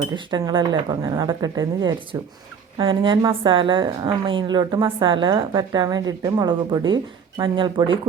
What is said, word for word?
ഒരിഷ്ടങ്ങളല്ലേ, അപ്പോൾ അങ്ങനെ നടക്കട്ടെ എന്ന് വിചാരിച്ചു. അങ്ങനെ ഞാൻ മസാല മീനിലോട്ട് മസാല പറ്റാൻ വേണ്ടിയിട്ട് മുളക് പൊടി, മഞ്ഞൾപ്പൊടി,